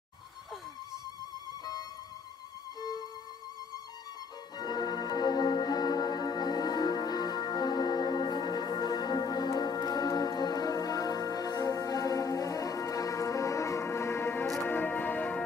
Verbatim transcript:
(no speech)